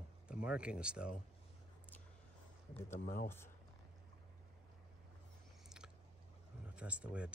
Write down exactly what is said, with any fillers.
The markings though, look at the mouth. I don't know if that's the way it